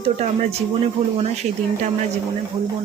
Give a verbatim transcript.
তোটা আমরা জীবনে ভুলবো না, সেই দিনটা আমরা জীবনে ভুলবো না।